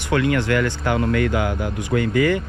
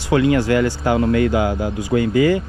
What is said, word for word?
folhinhas velhas que estavam no meio da, da, dos goiembê.